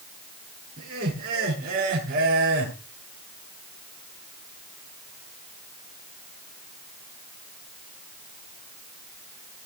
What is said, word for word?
(no speech)